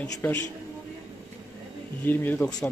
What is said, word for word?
Gençper yirmi yedi doksan